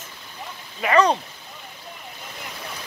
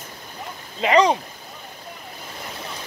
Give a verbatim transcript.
العوم